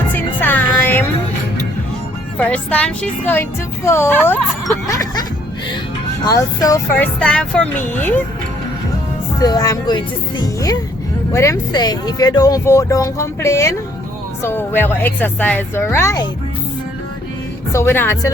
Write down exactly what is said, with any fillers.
In time. First time she's going to vote. Also first time for me. So I'm going to see what them say. If you don't vote, don't complain. So we're going to exercise the rights. So we're not